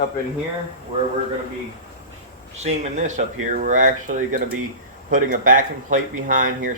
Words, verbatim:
Up in here where we're going to be seaming this up here, we're actually going to be putting a backing plate behind here